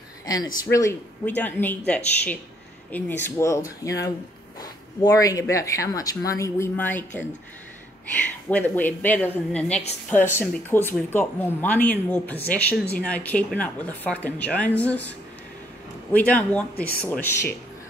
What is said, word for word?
And it's really, we don't need that shit in this world, you know, worrying about how much money we make and whether we're better than the next person because we've got more money and more possessions, you know, keeping up with the fucking Joneses. We don't want this sort of shit.